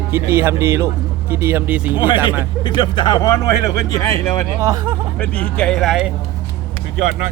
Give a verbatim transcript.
คิดดีทำดีลูกคิดดีทำดีสิ่งดีตามมาเดือบตาหัวหน่วยเราก็ใหญ่แล้ววันนี้ก็ดีใจไรสุดยอดเนาะ